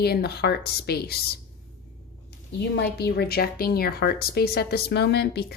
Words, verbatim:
in the heart space. You might be rejecting your heart space at this moment because